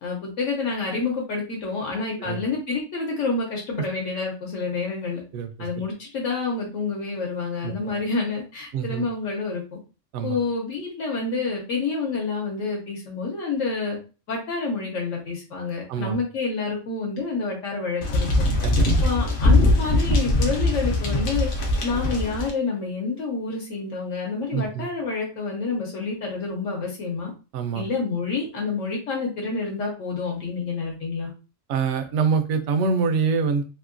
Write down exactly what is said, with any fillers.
அ புத்தகத்த நாங்க அறிமுகப்படுத்திட்டோம். ஆனா, இப்ப சிறப்பு. அதுலேருந்து பிரிக்கிறதுக்கு ரொம்ப கஷ்டப்பட வேண்டியதா இருக்கும் சில நேரங்கள்ல. சிறப்பு, அத சிறப்பு. முடிச்சுட்டு தான் அவங்க தூங்கவே வருவாங்க. அந்த ஆமா. மாரியான ம்ஹ்ம். சிரமங்களும் இருக்கும். இப்போ ஆமா. வீட்ல வந்து பெரியவங்கலாம் வந்து பேசும்போது, அந்த வட்டார மொழிகள்ல பேசுவாங்க. ஆமா. நமக்கே எல்லாருக்கும் வந்து அந்த வட்டார வழக்கு இருக்கும். கண்டிப்பா. இப்போ அந்த மாதிரி குழந்தைகளுக்கு வந்து நாம யாரு? நம்ம எந்த ஊர சேர்ந்தவங்க? அந்த மாரி ம்ஹ்ம். வட்டார வழக்க வந்து நம்ம சொல்லி தர்றது ரொம்ப அவசியமா? ஆமா. இல்ல மொழி, அந்த மொழிக்கான திறன் இருந்தா போதும் அப்படின்னு நீங்க நினைப்பீங்களா? ஆ நமக்கு தமிழ் மொழியே வந்து